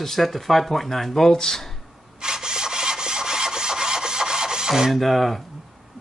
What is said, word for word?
is set to five point nine volts, and uh,